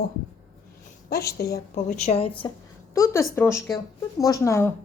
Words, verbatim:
О, бачите, як виходить? Тут ось трошки, тут можна